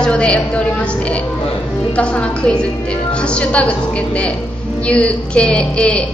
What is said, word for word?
上でやっておりまして、ムカサナクイズってハッシュタグつけて ユーケーエ